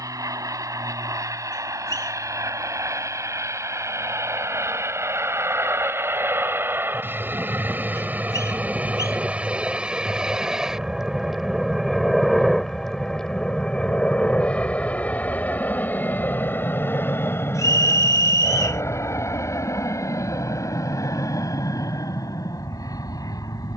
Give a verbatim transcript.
(no speech)